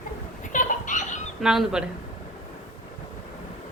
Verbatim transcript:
நான் வந்து பாடு.